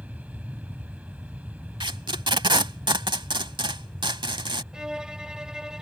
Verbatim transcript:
(no speech)